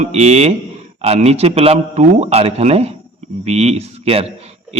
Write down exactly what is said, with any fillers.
এ আর নিচে পেলাম টু আর এখানে বি স্কয়ার।